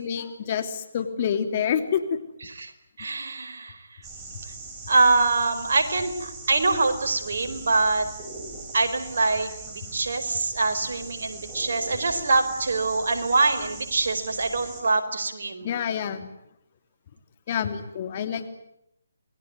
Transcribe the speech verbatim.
Link just to play there. Um, I can I know how to swim, but I don't like beaches, uh, swimming in beaches. I just love to unwind in beaches, but I don't love to swim. Yeah, yeah. Yeah, me too. I like